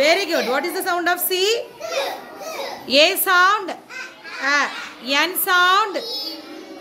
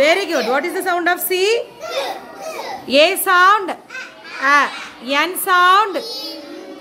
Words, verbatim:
Very good. What is the sound of C? A sound. A. N sound.